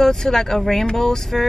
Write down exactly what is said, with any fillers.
Go to like a rainbow sphere